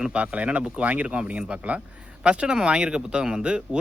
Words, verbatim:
பார்க்கலாம். என்னென்ன புக் வாங்கியிருக்கோம் அப்படிங்கன்னு பார்க்கலாம். ஃபஸ்ட்டு நம்ம வாங்கியிருக்க புத்தகம் வந்து